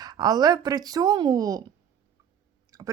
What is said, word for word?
Але при цьому